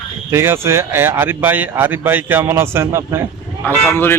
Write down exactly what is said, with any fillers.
ঠিক আছে। আরিফ ভাই, আরিফ ভাই কেমন আছেন আপনি? আলহামদুলিল্লাহ